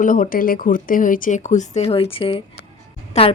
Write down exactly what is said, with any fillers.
হোটেলে ঘুরতে হয়েছে, খুঁজতে হয়েছে। তার